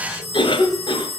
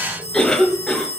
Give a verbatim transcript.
(no speech)